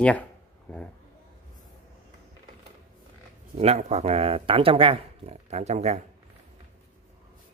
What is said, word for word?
nha. Đấy. Nặng khoảng tám trăm gam, tám trăm gam.